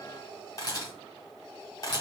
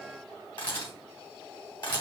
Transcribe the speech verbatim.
(no speech)